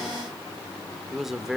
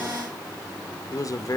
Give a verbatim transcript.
It was a very